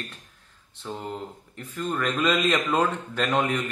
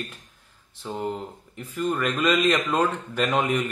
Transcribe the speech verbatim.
So if you regularly upload, then all you will